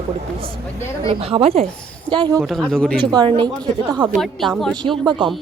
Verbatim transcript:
করে পিস, মানে ভাবা যায়। যাই হোক, কিছু করার নেই, খেতে তো হবে, দাম বেশি হোক বা কম।